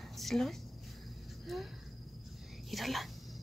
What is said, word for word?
¿Sí lo ves? No. Mírala.